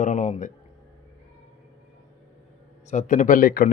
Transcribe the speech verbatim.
దూరంలో ఉంది. సత్తెనపల్లి ఇక్కడ